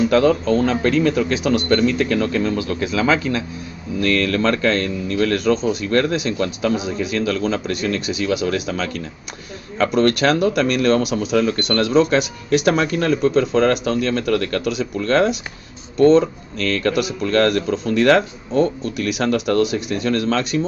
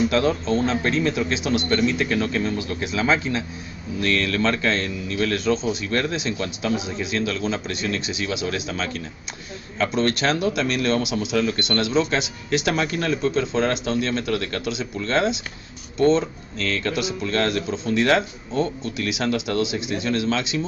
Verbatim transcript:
contador o un amperímetro, que esto nos permite que no quememos lo que es la máquina. Eh, le marca en niveles rojos y verdes en cuanto estamos ejerciendo alguna presión excesiva sobre esta máquina. Aprovechando, también le vamos a mostrar lo que son las brocas. Esta máquina le puede perforar hasta un diámetro de catorce pulgadas por eh, catorce pulgadas de profundidad, o utilizando hasta dos extensiones máximo